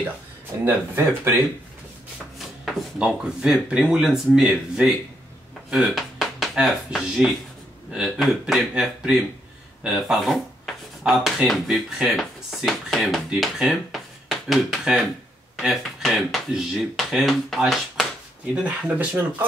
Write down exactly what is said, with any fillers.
عندنا في بريم دونك في بريم ولا نسميه في او اف جي او بريم اف بريم باردون ا بريم بي بريم سي بريم دي بريم او بريم اف بريم جي بريم اش. اذا حنا باش ما نبقاو